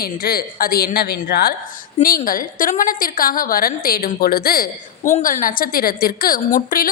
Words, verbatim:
என்று. அது என்னவென்றால், நீங்கள் திருமணத்திற்காக வரன் தேடும் பொழுது உங்கள் நட்சத்திரத்திற்கு முற்றிலும்